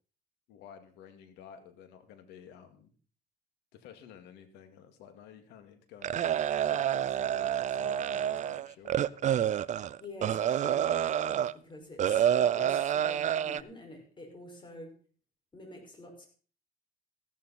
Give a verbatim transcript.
wide-ranging diet that they're not going to be um, deficient in anything, and it's like, no, you kind of need to go. Yeah, because it's, it's and it, it also mimics lots